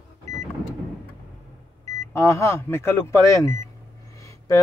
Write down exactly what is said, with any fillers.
Aha, may kalog pa rin.